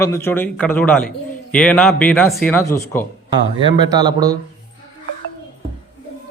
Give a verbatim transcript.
ఉంది చూడు, ఇక్కడ చూడాలి. ఏనా బీనా సీనా చూసుకో. ఏం పెట్టాలి అప్పుడు?